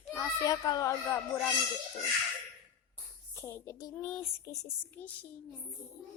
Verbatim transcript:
Maaf ya kalau agak buram gitu. Oke, jadi ini skisi-skisinya.